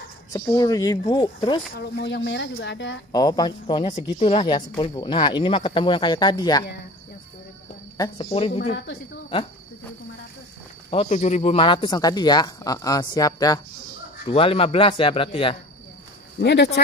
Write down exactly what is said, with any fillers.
sepuluh ribu. Terus kalau mau yang merah juga ada. Oh, pokoknya segitulah ya, sepuluh ribu. Nah, ini mah ketemu yang kayak tadi ya. Iya, yang sepuluh ribuan. Eh, sepuluh ribu juga. Itu. Hah? tujuh ribu lima ratus. Oh, tujuh ribu lima ratus yang tadi ya. Uh, uh, siap dah. dua lima belas ya berarti ya. ya. ya. Ini ada